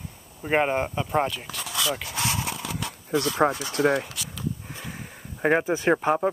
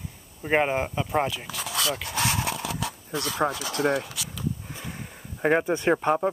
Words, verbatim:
we got a, a project. Look, here's the project today. I got this here pop-up